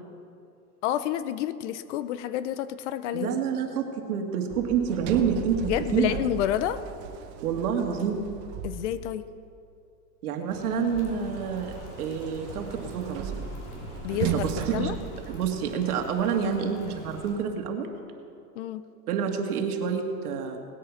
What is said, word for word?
اه، في ناس بتجيب التلسكوب والحاجات دي وتقعد تتفرج لا عليهم. لا لا، فكك من التلسكوب، انت بعينك انت بجد بالعين تشوفيها. المجردة؟ والله العظيم. ازاي طيب؟ يعني مثلا آه، آه، كوكب الزهرة مثلا. لو بيظهر في بصيتي السماء؟ مش بصي انت اولا يعني ايه، مش هتعرفيهم كده في الاول، امم. غير لما تشوفي ايه شويه